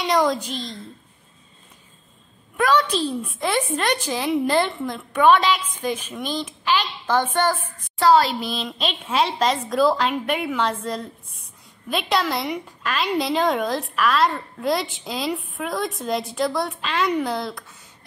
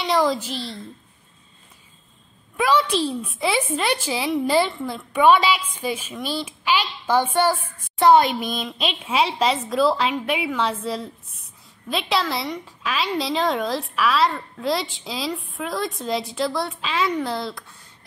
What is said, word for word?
energy. Proteins is rich in milk, milk products, fish, meat, egg, pulses, soybean. It helps us grow and build muscles. Vitamins and minerals are rich in fruits, vegetables and milk.